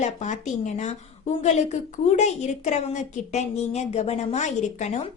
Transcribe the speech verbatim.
பார்த்தீங்கன்னா உங்களுக்கு கூட இருக்கிறவங்க கிட்ட நீங்க கவனமா இருக்கணும்.